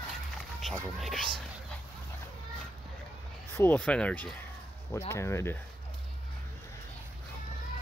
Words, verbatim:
Troublemakers. Full of energy. What yeah. can we do?